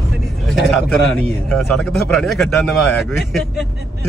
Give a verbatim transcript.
ਛੱਤ ਪੁਰਾਣੀ ਹੈ, ਸੜਕ ਤਾਂ ਪੁਰਾਣੀ ਹੈ, ਗੱਡਾ ਨਵਾਂ ਆਇਆ ਕੋਈ।